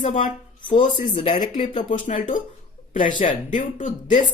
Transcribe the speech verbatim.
is about force is directly proportional to pressure. Due to this